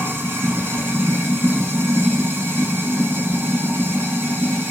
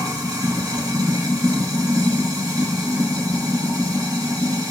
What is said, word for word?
(no speech)